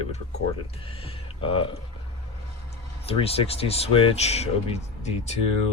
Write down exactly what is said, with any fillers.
it would record it. Uh, three sixty switch, O B D two.